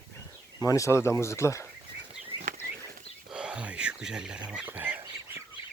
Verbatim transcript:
Manisa'da damızlıklar. Ay şu güzellere bak be.